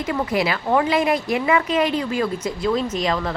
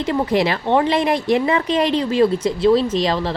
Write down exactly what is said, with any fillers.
മുഖേന ഓൺലൈനായി N R K I D ഉപയോഗിച്ച് ജോയിൻ ചെയ്യാവുന്നതാണ്.